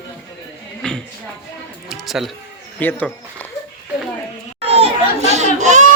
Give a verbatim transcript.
चला येतो.